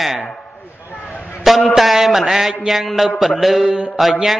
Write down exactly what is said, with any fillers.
ប៉ុន្តែមិនអាចញ៉ាំងនៅពលឺឲ្យញ៉ាំង